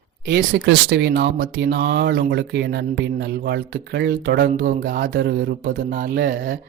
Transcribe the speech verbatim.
இயேசு கிறிஸ்துவின் நாமத்தினால் உங்களுக்கு என் அன்பின் நல்வாழ்த்துக்கள். தொடர்ந்து உங்கள் ஆதரவு இருப்பதுனால